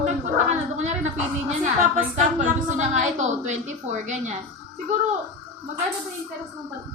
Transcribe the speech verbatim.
Nagpunta ka na doon, kunyari napili niya na. For example, gusto niya nga ito, twenty-four, ganyan. Siguro, magkano ba yung interest ng